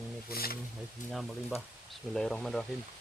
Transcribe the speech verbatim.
Ini pun hasilnya melimpah. Bismillahirrahmanirrahim.